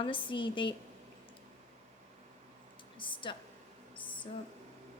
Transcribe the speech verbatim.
on the sea, they st- so